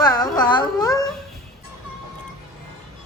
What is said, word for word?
বাবা